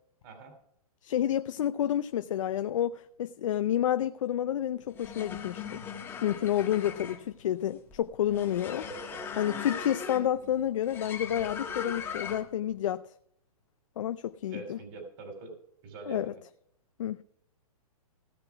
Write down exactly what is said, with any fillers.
Aha. Şehir yapısını korumuş mesela, yani o mes- e, mimari korumaları benim çok hoşuma gitmişti. Mümkün olduğunca tabii Türkiye'de çok korunamıyor. Hani Türkiye standartlarına göre bence bayağı bir korunmuş. Özellikle Midyat falan çok iyiydi. Evet, medya tarafı güzel yani. Evet. Hı.